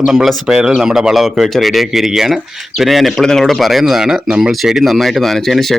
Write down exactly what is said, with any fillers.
നമ്മളെ സ്പെയറിൽ നമ്മുടെ വളമൊക്കെ വെച്ച് റെഡിയാക്കിയിരിക്കുകയാണ്. പിന്നെ ഞാൻ എപ്പോഴും നിങ്ങളോട് പറയുന്നതാണ്, നമ്മൾ ചെടി നന്നായിട്ട് നനച്ചതിന് ശേഷം